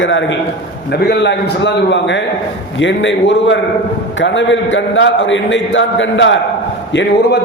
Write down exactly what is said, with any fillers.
நபிகள் நாயகம் ஸல்லல்லாஹு அலைஹி சொல்வாங்க, என்னை ஒருவர் கனவில் கண்டால் அவர் என்னைத்தான் கண்டார். என் ஒருவர்